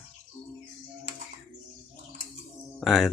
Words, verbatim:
อ่า